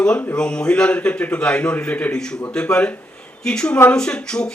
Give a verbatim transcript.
এবং মহিলাদের ক্ষেত্রে একটু গাইনো রিলেটেড ইস্যু হতে পারে। কিছু মানুষের চোখ